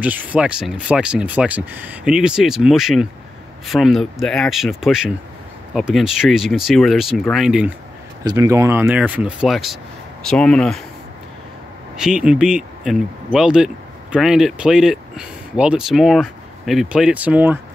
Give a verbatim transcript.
just flexing and flexing and flexing. And you can see it's mushing from the, the action of pushing up against trees. You can see where there's some grinding has been going on there from the flex. So I'm gonna heat and beat and weld it, grind it, plate it, weld it some more, maybe plate it some more.